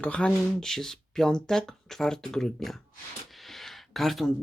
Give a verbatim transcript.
Kochani, dzisiaj jest piątek, czwartego grudnia. Karton